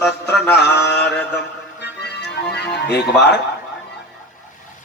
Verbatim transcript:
तत्र नारदम। एक बार